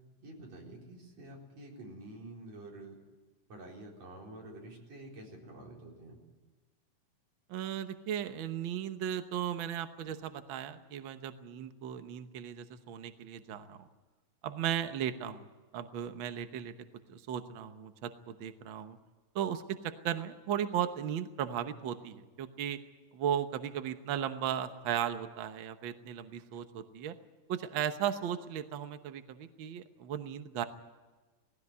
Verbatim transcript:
ये बताइए कि इससे आपकी एक नींद और पढ़ाई या काम और रिश्ते कैसे प्रभावित होते हैं? अ, देखिए नींद तो मैंने आपको जैसा बताया कि मैं जब नींद को नींद के लिए जैसे सोने के लिए जा रहा हूँ। अब मैं लेटा हूँ, अब मैं लेटे-लेटे कुछ सोच रहा हूँ, छत को देख रहा हूँ, तो उसके चक्कर में थोड़ी बहुत नींद प्रभावित होती है क्योंकि वो कभी-कभी इतना लंबा ख़्याल होता है या फिर इतनी लंबी सोच होती है, कुछ ऐसा सोच लेता हूँ मैं कभी-कभी कि वो नींद गा